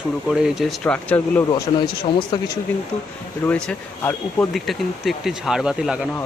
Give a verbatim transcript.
শুরু করে যে স্ট্রাকচারগুলো বসানো হয়েছে সমস্ত কিছু কিন্তু রয়েছে। আর উপর দিকটা কিন্তু একটি ঝাড়বাতি লাগানো